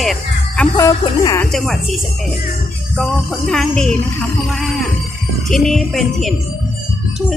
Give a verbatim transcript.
อำเภอขุนหารจังหวัดศรีสะเกษก็ค่อนข้างดีนะคะเพราะว่าที่นี่เป็นถิ่น